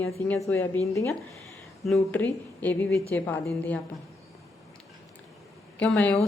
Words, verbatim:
ਸੀਗੀਆਂ ਸੋਇਆਬੀਨ ਦੀਆਂ ਨਿਊਟਰੀ, ਇਹ ਵੀ ਵਿੱਚੇ ਪਾ ਦਿੰਦੇ ਆਪਾਂ, ਕਿਉਂ ਮੈਂ ਉਹ